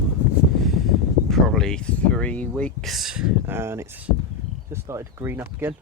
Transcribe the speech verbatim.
probably three weeks, and it's just started to green up again.